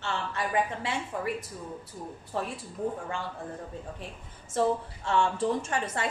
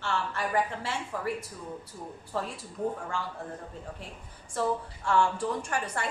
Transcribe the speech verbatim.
um, I recommend for it to, to for you to move around a little bit, okay? So um, don't try to size